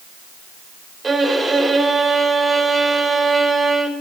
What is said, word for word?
(no speech)